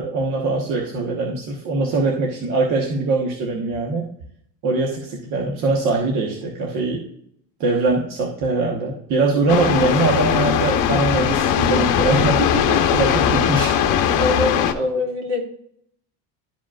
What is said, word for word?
Onunla falan sürekli sohbet ederim. Sırf onunla sohbet etmek için. Arkadaşım gibi olmuştu benim yani. Oraya sık sık giderdim. Sonra sahibi değişti. Kafeyi devren sattı herhalde. Biraz uğramadım yani. Olabilir.